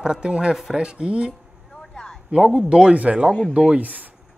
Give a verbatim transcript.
Pra ter um refresh. E logo dois, velho. Logo dois.